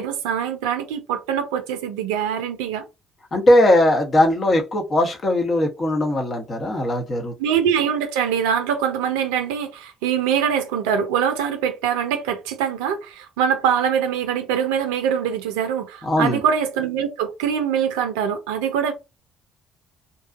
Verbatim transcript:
రేపు సాయంత్రానికి పొట్ట నొప్పొచ్చేసిద్ది గ్యారంటీగా. అంటే దాంట్లో ఎక్కువ పోషక విలువలు ఎక్కువ ఉండడం వల్ల అంటారా? అలా జరుగు మేబీ అయ్యుండొచ్చండి. దాంట్లో కొంతమందేంటంటే, ఈ మీగడేసుకుంటారు. ఉలవచారు పెట్టారు అంటే ఖచ్చితంగా మన పాల మీద మీగడ, పెరుగు మీద మీగడ ఉండిద్ది చూసారు? అది అవునండి. కూడా ఏసుకొని మిల్క్, క్రీమ్ మిల్క్ అంటారు. అది కూడా